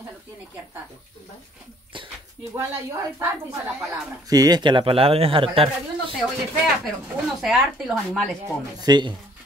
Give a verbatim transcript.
lo tiene que hartar. Igual a yo hartarse la palabra. Sí, es que la palabra es hartar. La palabra de uno se oye fea, pero uno se harta y los animales comen. Sí.